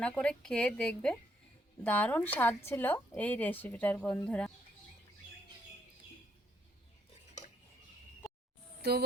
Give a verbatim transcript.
রান্না করে খেয়ে দেখবে, দারুণ স্বাদ ছিল এই রেসিপিটার বন্ধুরা।